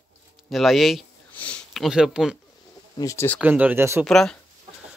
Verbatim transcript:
de la ei. O să pun niște scânduri deasupra